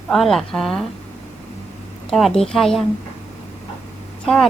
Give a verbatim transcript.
อ้อเหรอคะสวัสดีค่ะยังสวัส